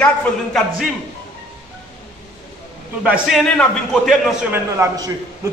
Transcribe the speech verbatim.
quatre fois vingt-quatre zim. Tout bas, C N N a vingt côté dans semaine là, monsieur.